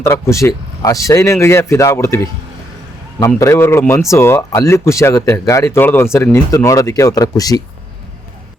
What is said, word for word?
ಒಂಥರ ಖುಷಿ, ಆ ಶೈನಿಂಗಿಗೆ ಫಿದಾ ಆಗ್ಬಿಡ್ತೀವಿ. ನಮ್ಮ ಡ್ರೈವರ್ಗಳ ಮನಸ್ಸು ಅಲ್ಲಿ ಖುಷಿ ಆಗುತ್ತೆ. ಗಾಡಿ ತೊಳೆದು ಒಂದ್ಸರಿ ನಿಂತು ನೋಡೋದಕ್ಕೆ ಒಂಥರ ಖುಷಿ.